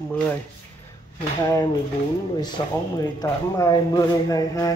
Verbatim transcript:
mười, mười hai, mười bốn, mười sáu, mười tám, hai mươi, hai mươi hai.